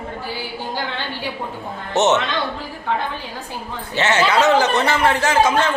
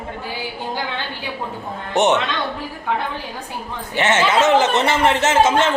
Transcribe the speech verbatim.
ஓ கடவுள்ல கொஞ்ச நாள் முன்னாடி தான் கம்ப்ளைண்ட்